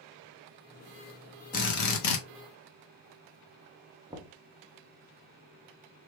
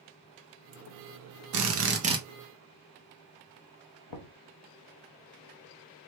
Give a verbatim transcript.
(no speech)